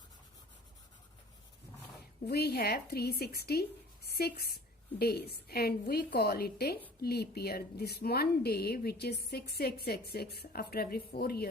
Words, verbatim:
we have three hundred sixty-six days and we call it a leap year. This one day which is six six six six after every four years